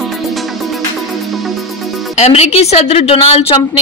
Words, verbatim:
अमेरिकी सदर Donald Trump ने